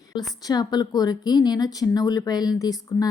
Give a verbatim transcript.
పులస చేపల కూరకి నేను చిన్న ఉల్లిపాయలను తీసుకున్నాను.